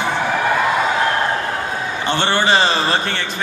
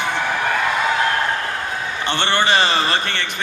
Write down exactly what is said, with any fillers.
அவரோட working experience